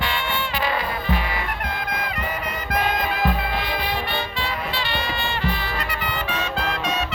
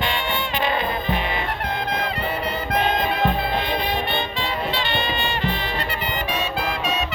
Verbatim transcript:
(no speech)